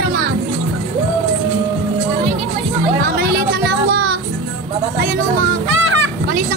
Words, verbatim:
Ah, maliliit lang na ako. Ayan o mga. Maliliit lang